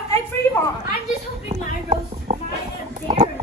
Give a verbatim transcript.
Everyone. I'm just hoping mine goes to my Darren.